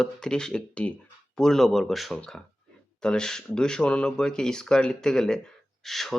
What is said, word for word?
ছত্রিশ একটি পূর্ণবর্গ সংখ্যা। তাহলে দুইশো উননব্বইকে স্কোয়ার লিখতে গেলে